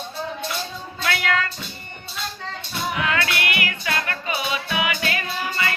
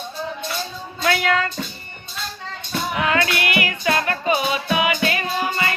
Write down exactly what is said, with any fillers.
मैया